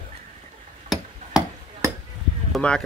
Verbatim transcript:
We maken